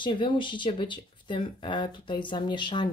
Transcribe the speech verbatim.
Wy musicie być w tym tutaj zamieszani.